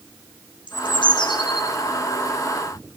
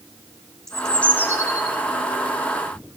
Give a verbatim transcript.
(no speech)